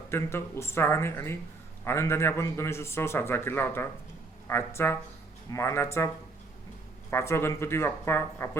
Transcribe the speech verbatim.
अत्यंत उत्साहाने आणि आनंदाने आपण गणेशोत्सव साजरा केला होता. आजचा मानाचा पाचवा गणपती बाप्पा आपण